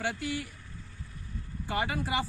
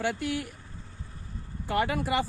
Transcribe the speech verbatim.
ప్రతి cotton craft